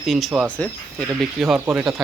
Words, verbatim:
তিনশো আছে, এটা বিক্রি হওয়ার পর এটা